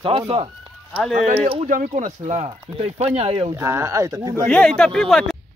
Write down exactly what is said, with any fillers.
Sasa ale huyu jamaa iko na silaha. Tutaifanya yeye huyu jamaa. Ah, itapigwa. Yeye itapigwa.